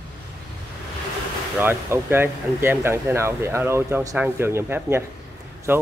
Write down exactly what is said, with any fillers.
Rồi ok, anh chị em cần xe nào thì alo cho Sang Trường Giùm Phép nha.